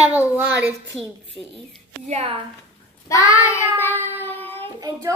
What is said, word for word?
I have a lot of teensies. Yeah. Bye, Bye guys. And don't